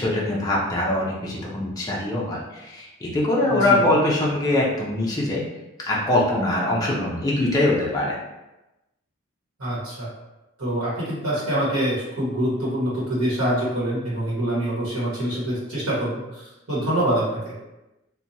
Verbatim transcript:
বিষয়টা নিয়ে ভাবতে আরো অনেক বেশি তখন উৎসাহীও হয়। এতে করে ওরা জি। গল্পের সঙ্গে একদম মিশে যায়। আর কল্পনা আর অংশগ্রহণ এই দুই টাই ওদের বাড়ে। আচ্ছা। তো আপনি কিন্তু আজকে আমাকে খুব গুরুত্বপূর্ণ তথ্য দিয়ে সাহায্য করলেন এবং এগুলো আমি অবশ্যই আমার ছেলের সাথে চেষ্টা করব। তো ধন্যবাদ আপনাকে।